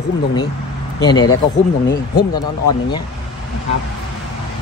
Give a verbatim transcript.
หุ้มตรงนี้เนี่ยเนี่ยแล้วก็หุ้มตรงนี้หุ้มตอนอ่อนๆอย่างเงี้ยนะครับ